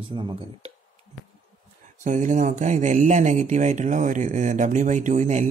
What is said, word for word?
നമുക്ക് കിട്ടും. സോ ഇതിൽ നമുക്ക് ഇതെല്ലാം നെഗറ്റീവായിട്ടുള്ള ഒരു ഡബ്ല്യു ബൈ ടു